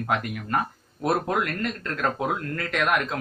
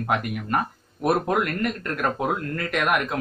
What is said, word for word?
பாத்தீங்கன்னா ஒரு பொருள் நின்றுகிட்டு இருக்கிற பொருள் நின்றுட்டே தான் இருக்க